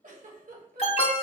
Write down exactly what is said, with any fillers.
(no speech)